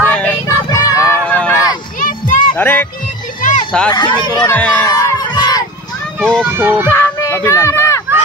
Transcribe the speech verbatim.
दरेक साथी मित्रों ने खूब खूब अभिनंदन।